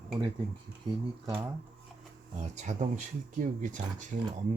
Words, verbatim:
오래된 기계니까 어, 자동 실기우기 장치는 없는